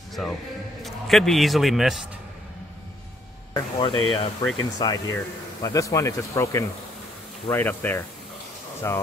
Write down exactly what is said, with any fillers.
So could be easily missed. Or they uh, break inside here. But this one, it's just broken right up there. So